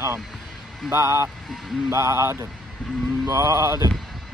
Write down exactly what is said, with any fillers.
Um, ba, ba, da, ba, da.